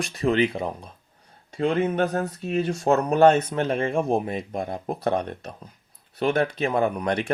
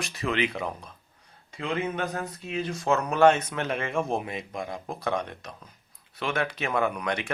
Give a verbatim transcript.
कुछ थ्योरी कराऊंगा। Theory in the sense कि ये जो फॉर्मूला इसमें लगेगा वो मैं एक बार आपको करा देता हूँ, सो दैट कि हमारा न्यूमेरिकल